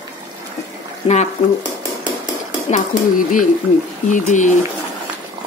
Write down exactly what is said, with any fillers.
నాకు నాకు ఇది ఇది